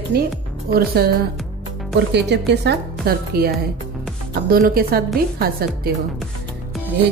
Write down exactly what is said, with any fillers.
चटनी और और केचप के साथ सर्व किया है। आप दोनों के साथ भी खा सकते हो।